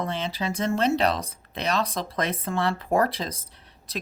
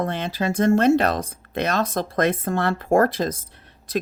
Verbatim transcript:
lanterns in windows. They also place them on porches to